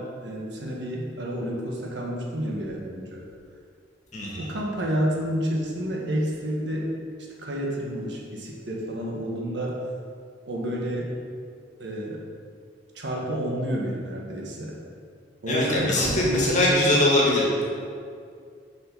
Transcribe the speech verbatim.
Eee, bu sene bir ara Olimpos'ta kalmıştım ya bir ay önce. Hı O hı. kamp hayatının içerisinde ekstremde, işte, kaya tırmanışı, bisiklet falan olduğunda o, böyle, eee, çarpı onluyor beni neredeyse. O Evet, ya, yüzden bisiklet mesela güzel olabilir.